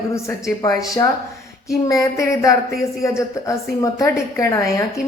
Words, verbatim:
गुरु सच्चे पातशाह कि मैं तेरे दर ते असीं अज असीं मत्था टेकण आए हैं कि